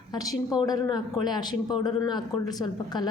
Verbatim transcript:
ಅರಿಶಿನ ಪೌಡರನ್ನು ಹಾಕ್ಕೊಳ್ಳಿ. ಅರಿಶಿನ ಪೌಡರನ್ನು ಹಾಕ್ಕೊಂಡ್ರೆ ಸ್ವಲ್ಪ ಕಲರ್